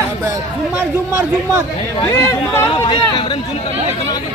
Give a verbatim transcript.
जुम्मर जुम्मर जुम्मर